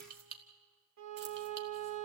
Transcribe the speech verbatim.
(no speech)